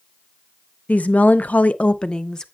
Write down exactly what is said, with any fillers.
These melancholy openings